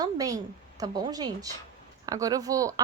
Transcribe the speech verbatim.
também, tá bom, gente? Agora eu vou